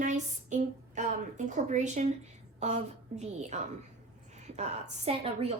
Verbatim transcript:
nice in, um, incorporation of the um, uh, set, a real